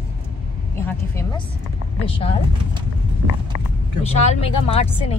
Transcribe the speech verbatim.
यहाँ की फेमस विशाल विशाल mega mart से नहीं